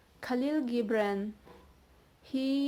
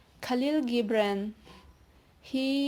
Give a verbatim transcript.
Khalil Gibran. He